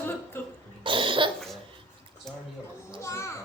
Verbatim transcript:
Unuttum.